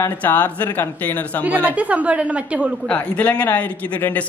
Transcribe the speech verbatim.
charger connect ചെയ്യുന്ന ഒരു സംഭവം ഇതിലെങ്ങനെ ആയിരിക്കും ഇത് ഇടേണ്ട